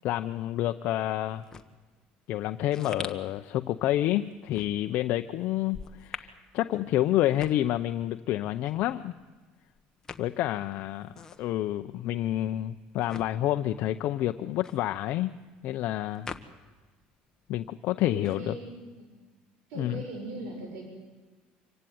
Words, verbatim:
làm được uh, kiểu làm thêm ở Circle K ý, thì bên đấy cũng chắc cũng thiếu người hay gì mà mình được tuyển vào nhanh lắm. Với cả ừ, mình làm vài hôm thì thấy công việc cũng vất vả ấy, nên là mình cũng có thể hiểu được. Ừ.